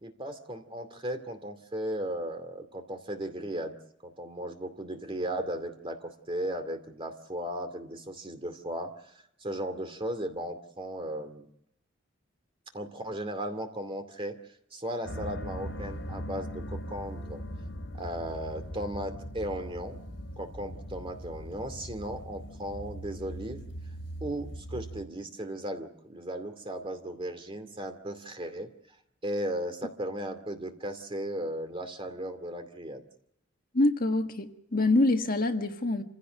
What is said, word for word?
Il passe comme entrée quand on fait, euh, quand on fait des grillades, quand on mange beaucoup de grillades avec de la kofta, avec de la foie, avec des saucisses de foie, ce genre de choses, et ben on prend, euh, on prend généralement comme entrée soit la salade marocaine à base de concombre, euh, tomates et oignons, concombre, tomates et oignons. Sinon, on prend des olives ou ce que je t'ai dit, c'est le zalouk. Le zalouk, c'est à base d'aubergine, c'est un peu frais et euh, ça permet un peu de casser euh, la chaleur de la grillade. D'accord, ok. Ben, nous, les salades, des fois, on